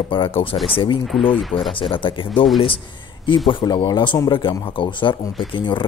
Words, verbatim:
para causar ese vínculo y poder hacer ataques dobles. Y pues con la bola sombra que vamos a causar un pequeño